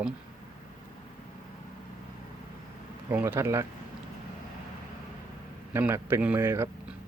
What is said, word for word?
ผมองค์กระทัดรักน้ำหนักตึงมือครับ